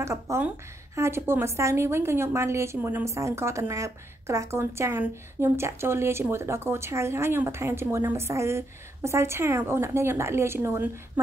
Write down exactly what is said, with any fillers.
cặp bóng hai chục buồn mà sang đi với cái nhóm ban lia chỉ một năm sang có tận nào cả con tràn nhóm chạ cho lia chỉ một đó cô trai há nhóm mà thay chỉ một năm mà sai mà sai chào ô nặng đây nhóm đại lia chỉ nôn